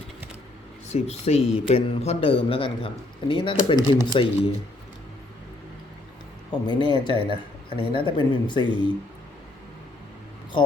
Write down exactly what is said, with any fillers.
สิบสี่เป็นพ่อเดิมแล้วกันครับอันนี้น่าจะเป็นพิมพ์สี่ผมไม่แน่ใจนะอันนี้น่าจะเป็นพิมพ์สี่